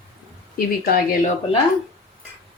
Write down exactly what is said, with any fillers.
ఇవి కాగే లోపల